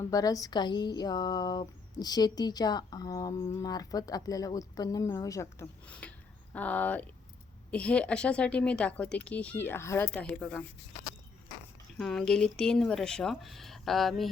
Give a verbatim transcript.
बरंच काही शेतीच्या मार्फत आपल्याला उत्पन्न मिळू शकतं. हे अशासाठी मी दाखवते की ही हळद आहे बघा. गेली तीन वर्ष मी